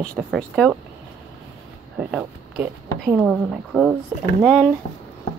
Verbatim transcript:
finish the first coat so I don't get paint all over my clothes. And then